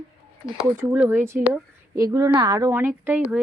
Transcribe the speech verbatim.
কচুগুলো হয়েছিল, এগুলো না আরও অনেকটাই হয়ে